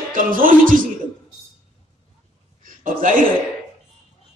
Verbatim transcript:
कमजोर ही चीज निकलती। अब जाहिर है